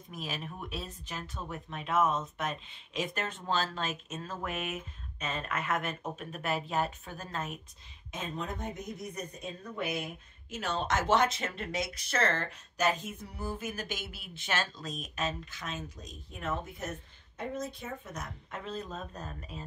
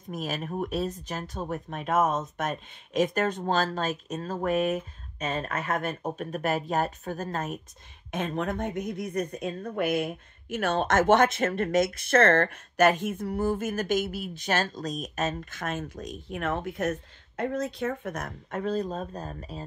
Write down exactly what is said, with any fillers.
me and who is gentle with my dolls. But if there's one like in the way and I haven't opened the bed yet for the night and one of my babies is in the way, you know, I watch him to make sure that he's moving the baby gently and kindly, you know, because I really care for them. I really love them. And